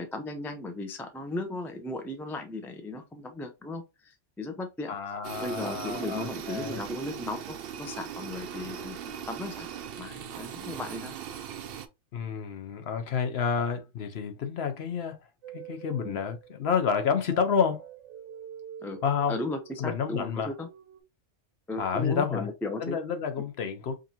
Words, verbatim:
phải tắm nhanh nhanh bởi vì sợ nó nước nó lại nguội đi, nó lạnh thì lại nó không tắm được, đúng không? Thì rất bất tiện. Bây giờ thì mình không phải sử dụng nước nóng, nước nóng nó nó xả vào người thì tắm rất thoải mái. Đấy, như bạn thì sao? Ừm, ô kê, ờ, vậy thì tính ra cái, a, cái cái cái bình, ờ, nó gọi là cái ấm xịt tóc, đúng hông? Ừ, Phải hông? ờ, đúng rồi, chính xác, Bình nóng đúng rồi, lạnh ấm mà. xịt tóc. Ừ, À, ấm cũng xịt muốn tóc phải hả? một kiểu như Tính thế. ra tính ra cũng tiện, cũng